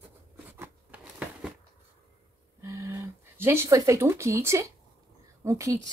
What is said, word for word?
Gente, foi feito um kit. Um kit